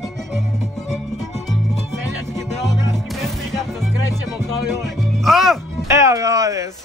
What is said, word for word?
Seljački Beogradski bez nikakve skrećemo kao i uvek. A! Evo ga ovdje.